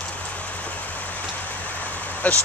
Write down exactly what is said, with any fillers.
As